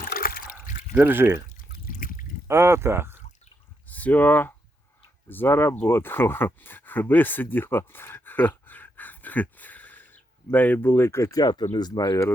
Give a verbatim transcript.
Держи. Отак. Все. Заработало. Висиділо. В неї були котята, не знаю,